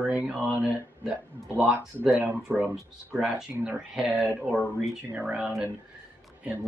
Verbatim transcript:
ring on it that blocks them from scratching their head or reaching around and and